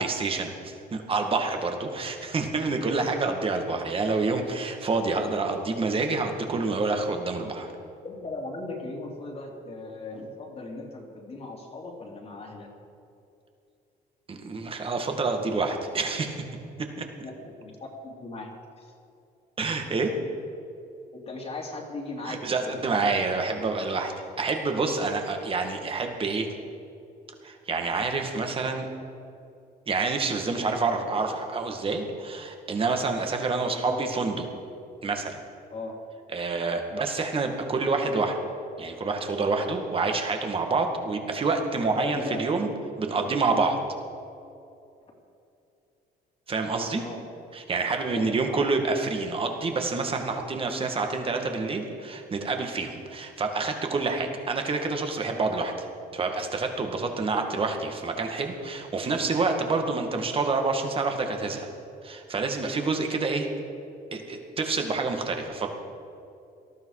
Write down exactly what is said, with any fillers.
ستيشن على البحر برضو من كل حاجه اقضيها على البحر، يعني لو يوم فاضي هقدر اقضيه بمزاجي هقضي كله من اول لاخره قدام البحر. انت لو عندك اليوم الفاضي ده آه، تفضل ان انت تقضيه مع اصحابك ولا مع اهلك؟ م- انا افضل اقضيه لوحدي. انت مش عايز حد يجي معاك. ايه؟ انت مش عايز حد يجي معاك مش عايز يعني. قد معايا، انا بحب ابقى لوحدي. احب، بص انا يعني احب ايه، يعني عارف مثلا، يعني انا نفسي، بس ده مش عارف اعرف اعرف احققه ازاي، ان انا مثلا اسافر انا واصحابي فندق مثلا. اه. آه، بس احنا نبقى كل واحد لوحده، يعني كل واحد في اوضه لوحده وعايش حياته مع بعض، ويبقى في وقت معين في اليوم بنقضيه مع بعض. فاهم قصدي؟ اه. يعني حابب ان اليوم كله يبقى فري نقضي، بس مثلا احنا حاطين لنفسنا ساعتين ثلاثه بالليل نتقابل فيهم، فابقى اخدت كل حاجه. انا كده كده شخص بحب اقعد لوحدي، فابقى استفدت واتبسطت ان انا قعدت لوحدي في مكان حلو. وفي نفس الوقت برضو، ما انت مش هتقعد اربعة وعشرين ساعه لوحدك، هتزهق. فلازم يبقى في جزء كده ايه، إيه- إيه، تفصل بحاجه مختلفه.